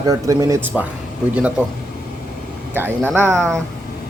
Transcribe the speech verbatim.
Another three minutes pa. Pwede na to. Kain na na.